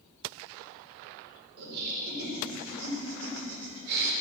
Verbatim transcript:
(no speech)